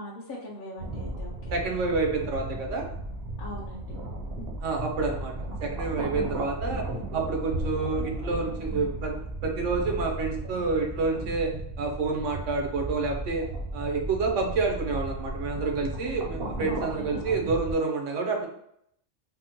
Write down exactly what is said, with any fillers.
అది second wave అంటే అయితే ఓకే. సెకండ్ వేవ్ అయిపోయిన తర్వాతే కదా? అవునండి. అప్పుడు అనమాట సెకండ్ వేవ్ అయిపోయిన తర్వాత అప్పుడు కొంచెం ఇంట్లో నుంచి ప్రతిరోజు మా ఫ్రెండ్స్తో ఇంట్లో నుంచే ఫోన్ మాట్లాడుకోవటం, లేకపోతే ఎక్కువగా పబ్జీ ఆడుకునేవాళ్ళం అనమాట. మేమందరం కలిసి ఫ్రెండ్స్ అందరూ కలిసి దూరం దూరం ఉండే కాబట్టి అట్లా